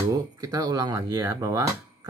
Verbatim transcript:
Kita ulang lagi ya, bahwa